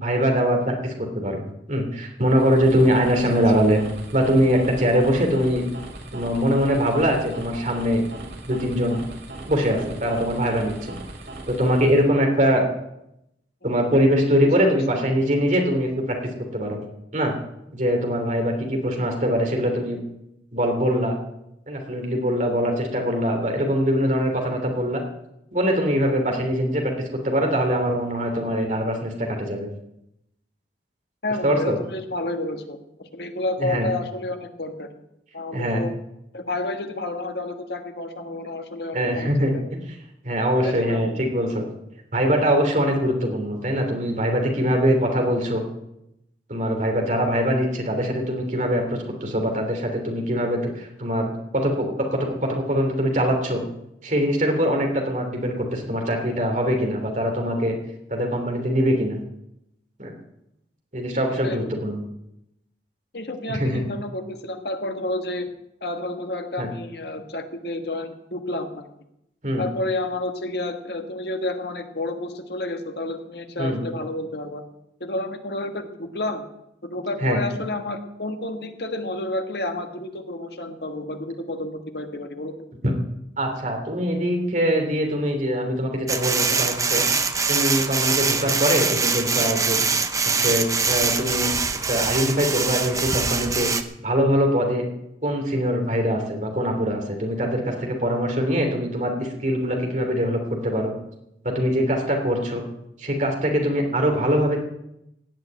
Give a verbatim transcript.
Viva দেওয়ার practice করতে পারো। মনে করো যে তুমি আয়নার সামনে দাঁড়ালে বা তুমি একটা চেয়ারে বসে তুমি মনে মনে ভাবলা যে তোমার সামনে দু তিনজন বসে আছে, তারা তোমার ভাইবা নিচ্ছে। তো তোমাকে এরকম একটা তোমার পরিবেশ তৈরি করে তুমি বাসায় নিজে নিজে তুমি একটু প্র্যাকটিস করতে পারো না, যে তোমার ভাইবা কি কি প্রশ্ন আসতে পারে সেগুলো তুমি বল বললা তাই না, ফ্লুয়েন্টলি বললা, বলার চেষ্টা করলা বা এরকম বিভিন্ন ধরনের কথাবার্তা বললা, বলে তুমি এইভাবে বাসায় নিজে নিজে প্র্যাকটিস করতে পারো। তাহলে আমার মনে হয় তোমার এই নার্ভাসনেসটা কাটে যাবে। হ্যাঁ বুঝতে বন্ধু, পারছো? এটা তো বেশ ভালোই বলেছো। আসলে এগুলা হ্যাঁ, করাটা আসলে অনেক দরকার। নাহলে তো হ্যাঁ, ভাই ভাই যদি ভালো না হয় তাহলে তো চাকরি পাওয়ার সম্ভাবনা আসলে অনেক হ্যাঁ, কমে যায়। হ্যাঁ, তাই অবশ্যই, কি হ্যাঁ, বলো? ঠিক বলছো। ভাইবাটা অবশ্যই অনেক গুরুত্বপূর্ণ, তাই না? তুমি ভাইবাতে কিভাবে কথা বলছো, তোমার ভাইবা যারা ভাইবা নিচ্ছে তাদের সাথে তুমি কিভাবে অ্যাপ্রোচ করতেছো, বা তাদের সাথে তুমি কিভাবে তো- তোমার কত কত কথোপকথন তুমি চালাচ্ছ, সেই জিনিসটার উপর অনেকটা তোমার ডিপেন্ড করতেছে তোমার চাকরিটা হবে কিনা বা তারা তোমাকে তাদের কোম্পানিতে নিবে কিনা। হ্যাঁ, এই জিনিসটা অবশ্যই সেটাই বন্ধু। গুরুত্বপূর্ণ। এইসব নিয়ে আর কি চিন্তা ভাবনা করতেছিলাম। তারপর ধরো যে আহ, ধরো কোথাও একটা হ্যাঁ, আমি আহ, চাকরিতে জয়েন ঢুকলাম আর কি। হুম, তারপরে আমার হচ্ছে গিয়া আহ, তুমি যেহেতু এখন অনেক বড় পোস্টে চলে গেছো, তাহলে তুমি এটা হুম, আসলে ভালো বলতে পারবা। যে ধরো আমি কোনো একটা ঢুকলাম, তো ঢোকার হ্যাঁ, পরে আসলে আমার কোন কোন দিকটাতে নজর রাখলে আমার দ্রুত প্রমোশন পাবো বা দ্রুত পদোন্নতি পাইতে পারি, বলো তো? আচ্ছা, তুমি এদিক আহ, দিয়ে তুমি যে আমি তোমাকে যেটা বলবো সেটা হচ্ছে তুমি কোম্পানিতে ঢোকার পরে তুমি দেখবা যে হচ্ছে আহ, তুমি আইডেন্টিফাই করবা যে সেই কোম্পানিতে ভালো ভালো পদে কোন সিনিয়র ভাইরা আছে বা কোন আপুরা আছে, তুমি তাদের কাছ থেকে পরামর্শ নিয়ে তুমি তোমার স্কিল গুলাকে কিভাবে ডেভেলপ করতে পারো, বা তুমি যে কাজটা করছো সেই কাজটাকে তুমি আরো ভালোভাবে